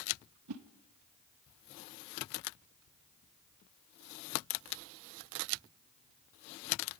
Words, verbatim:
(no speech)